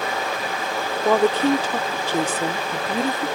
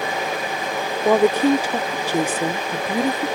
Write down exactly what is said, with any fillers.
While the king talked with Jason, a beautiful